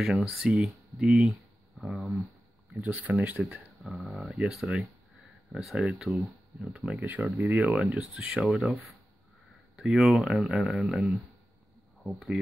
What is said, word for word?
version C D. Um, I just finished it uh, yesterday. I decided to you know to make a short video and just to show it off to you, and and and, and hopefully